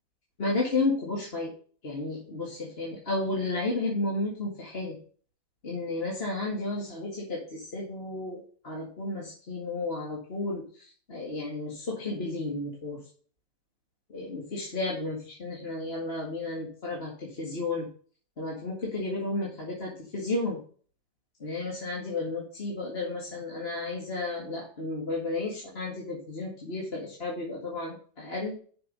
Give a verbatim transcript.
ما ده تلاقيهم كبار شوية. يعني بصي تلاقي أو العيب عيب مامتهم في حاجة، إن مثلا عندي واحدة صاحبتي كانت تسيبه على طول ماسكينه على طول، يعني من الصبح بالليل متواصل. مفيش لعب، مفيش إن احنا يلا بينا نتفرج على التلفزيون. طب ما انت ممكن تجيبي لهم حاجات على التلفزيون. يعني مثلا عندي بنوتي بقدر مثلا انا عايزه لا الموبايل بلاش، عندي تلفزيون كبير فالاشعاع بيبقى طبعا اقل.